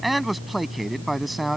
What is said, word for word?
and was placated by the sound